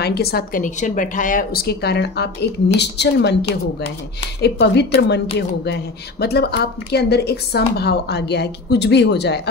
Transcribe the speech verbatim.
Mind के साथ connection बैठाया है, उसके कारण आप एक निश्चल मन के हो गए हैं, एक पवित्र मन के हो गए हैं। मतलब आपके अंदर एक समभाव आ गया है कि कुछ भी हो जाए,